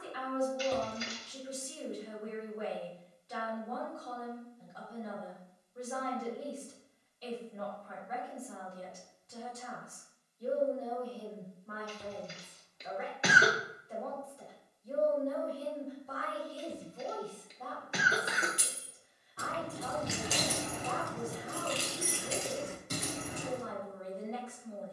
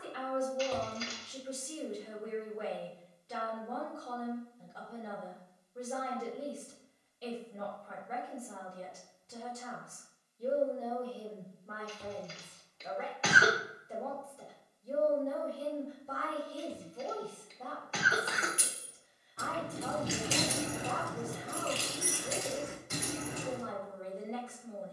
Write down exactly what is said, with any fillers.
The hours wore on, she pursued her weary way, down one column and up another, resigned at least, if not quite reconciled yet, to her task. You'll know him, my friends, the wretch, the monster. You'll know him by his voice, that was I tell you, that was how she did it. To the library the next morning.